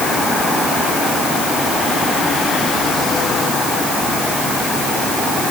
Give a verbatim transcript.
(no speech)